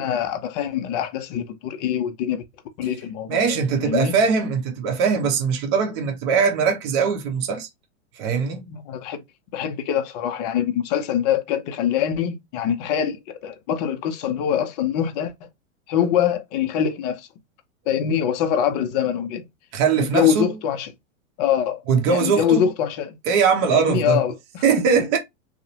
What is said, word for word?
ابقى فاهم الاحداث اللي بتدور ايه والدنيا بتقول ايه في الموضوع. ماشي، انت تبقى فاهمني؟ فاهم انت تبقى فاهم بس مش لدرجة انك تبقى قاعد مركز قوي في المسلسل. فاهمني؟ انا بحب بحب كده بصراحه، يعني المسلسل ده بجد خلاني يعني تخيل بطل القصه اللي هو اصلا نوح ده هو اللي خلف نفسه. فاهمني؟ هو سافر عبر الزمن وكده، خلف واتجوز نفسه اخته عشان اه يعني واتجوز اتجوز اخته. اخته عشان ايه يا عم القرف فاهمني. ده؟ اه